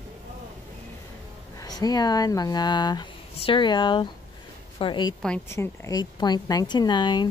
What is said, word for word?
So yan, mga cereal for eight point nine nine.